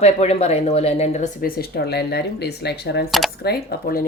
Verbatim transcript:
അപ്പോൾ എപ്പോഴും പറയുന്ന പോലെ തന്നെ എൻ്റെ റെസിപ്പീസ് ഇഷ്ടമുള്ള എല്ലാവരും please like share and subscribe. അപ്പോൾ